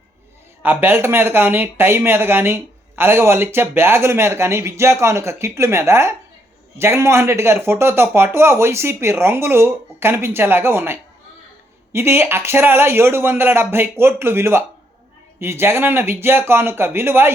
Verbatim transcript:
ఆ బెల్ట్ మీద కానీ, టై మీద కానీ, అలాగే వాళ్ళు ఇచ్చే బ్యాగుల మీద కానీ, విద్యా కానుక కిట్ల మీద జగన్మోహన్ రెడ్డి గారి ఫోటోతో పాటు ఆ వైసీపీ రంగులు కనిపించేలాగా ఉన్నాయి. ఇది అక్షరాల ఏడు వందల డెబ్భై కోట్లు విలువ. ఈ జగనన్న విద్యా కానుక విలువ